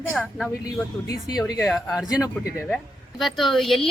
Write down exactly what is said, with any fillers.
ನಾವು ಇಲ್ಲಿ ಇವತ್ತು ಡಿ ಸಿ ಅವರಿಗೆ ಅರ್ಜಿನೂ ಕೊಟ್ಟಿದ್ದೇವೆ. ಇವತ್ತು ಎಲ್ಲಿ